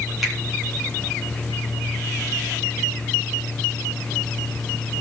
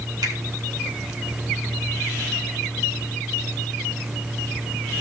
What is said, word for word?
(no speech)